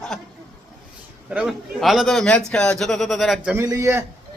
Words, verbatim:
બરાબર, હાલો તમે મેચ જોતા જોતા જરાક જમી લઈએ.